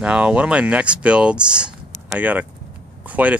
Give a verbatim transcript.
Now, one of my next builds, I got a quite a